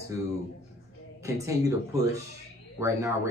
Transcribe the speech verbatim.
to continue to push. Right now,